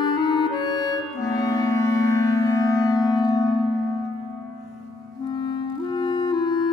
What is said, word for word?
(no speech)